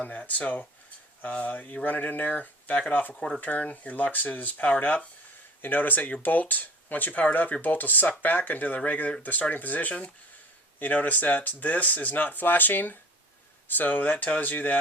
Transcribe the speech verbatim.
on that. So uh, you run it in there, back it off a quarter turn, your Lux is powered up. You notice that your bolt, once you power it up, your bolt will suck back into the regular, the starting position. You notice that this is not flashing, so that tells you that